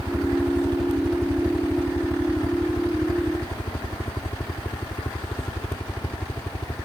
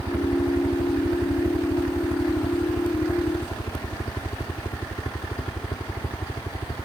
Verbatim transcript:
(no speech)